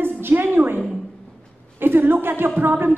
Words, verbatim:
is genuine. If you look at your problem